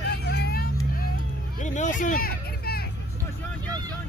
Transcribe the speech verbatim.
Get him, Nelson.